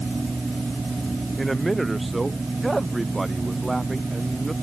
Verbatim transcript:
In a minute or so, everybody was laughing and